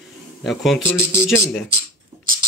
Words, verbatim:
Ya kontrol etmeyeceğim de.